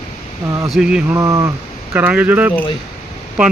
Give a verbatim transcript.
ਅਸੀਂ ਜੀ ਹੁਣ ਕਰਾਂਗੇ ਜਿਹੜਾ